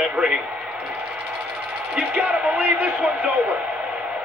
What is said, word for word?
You've got to believe this one's over.